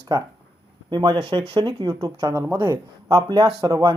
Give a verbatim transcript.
नमस्कार, मी माझ्या शैक्षणिक यूट्यूब चॅनलमध्ये आपल्या सर्वांचे